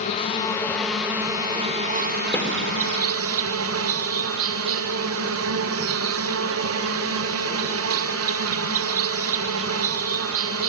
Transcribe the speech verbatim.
(no speech)